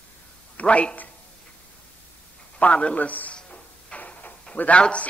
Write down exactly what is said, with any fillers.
bright, bodiless, without